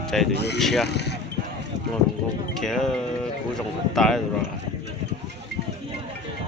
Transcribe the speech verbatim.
在对有吃啊，我我看古种大的多少。